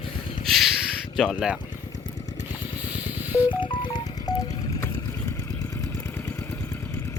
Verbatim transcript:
จอดแล้ว